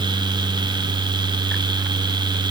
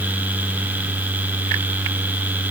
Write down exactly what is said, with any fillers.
(no speech)